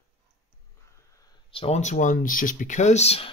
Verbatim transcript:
So on to ones just because.